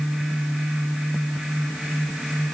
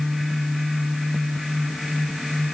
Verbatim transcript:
(no speech)